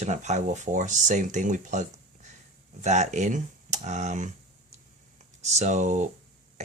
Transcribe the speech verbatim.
at Pi Wolf four. Same thing, we plug that in. Um, so